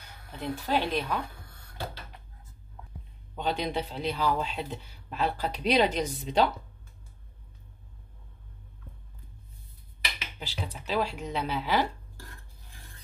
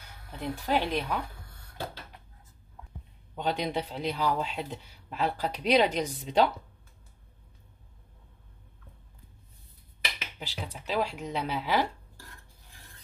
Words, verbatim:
غادي نطفي عليها وغادي نضيف عليها واحد معلقه كبيره ديال الزبده باش كتعطي واحد اللمعان.